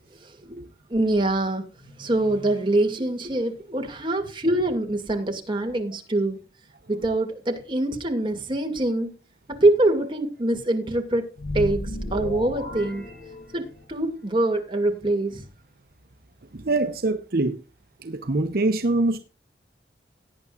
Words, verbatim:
Yeah, so the relationship would have fewer misunderstandings too. Without that instant messaging, uh, people wouldn't misinterpret text or overthink. So two word a replace. Exactly. The communications